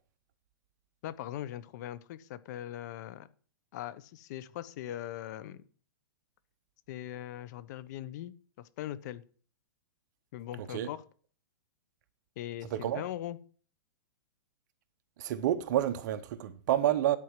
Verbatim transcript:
Là, par exemple, je viens de trouver un truc qui s'appelle. euh, ah, c'est, c'est- je crois que c'est euh, c'est un genre d'Airbnb. Genre, c'est pas un hôtel. Mais bon, peu Ok. importe. Et Ça s'appelle c'est vingt comment? euros. C'est beau, parce que moi je viens de trouver un truc pas mal là.